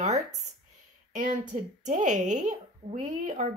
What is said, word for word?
Arts, and today we are